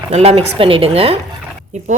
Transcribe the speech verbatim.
நல்லா மிக்ஸ் பண்ணிவிடுங்க. இப்போது